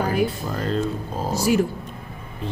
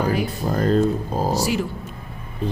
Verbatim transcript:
five zero